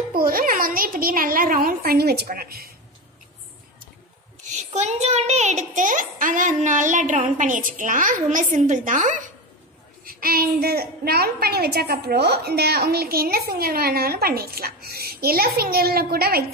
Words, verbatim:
போதும். நம்ம வந்து இப்படி நல்லா ரவுண்ட் பண்ணி வச்சுக்கணும். கொஞ்சோண்டு எடுத்து அதை நல்லா ரவுண்ட் பண்ணி வச்சுக்கலாம். ரொம்ப சிம்பிள் தான். அண்ட் ரவுண்ட் பண்ணி வச்சதுக்கப்புறம் இந்த உங்களுக்கு என்ன ஃபிங்கர் வேணாலும் பண்ணிக்கலாம். எல்லோ ஃபிங்கரில் கூட வைக்க